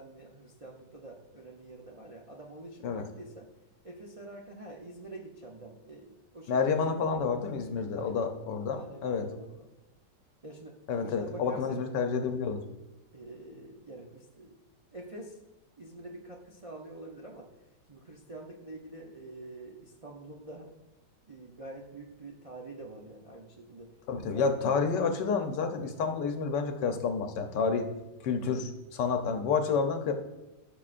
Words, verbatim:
İstanbul'da da öyle bir yerde hala. Adam onun için evet. Baktıysa Efes ararken ha İzmir'e gideceğim ben. E, Meryem Ana falan da var değil mi İzmir'de? O da orada. Yani, evet. Ya şimdi, evet evet. O bakımdan İzmir'i tercih edebiliyorlar. E, yani Efes İzmir'e bir katkı sağlıyor olabilir ama şimdi Hristiyanlıkla ilgili e, İstanbul'un da e, gayet büyük bir tarihi de var yani aynı şekilde. Tabii tabii. Ya tarihi açıdan zaten İstanbul'la İzmir bence kıyaslanmaz. Yani tarih, kültür, sanat yani bu açılardan